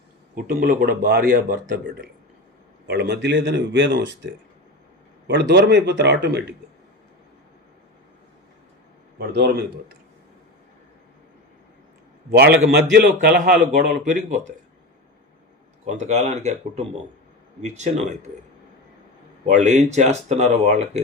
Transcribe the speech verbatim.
కుటుంబంలో కూడా భార్య భర్త బిడ్డలు వాళ్ళ మధ్యలో ఏదైనా విభేదం వస్తే వాళ్ళు దూరం అయిపోతారు. ఆటోమేటిక్గా వాళ్ళు దూరం అయిపోతారు. వాళ్ళకి మధ్యలో కలహాలు గొడవలు పెరిగిపోతాయి. కొంతకాలానికి ఆ కుటుంబం విచ్ఛిన్నం అయిపోయి వాళ్ళు ఏం చేస్తున్నారో వాళ్ళకి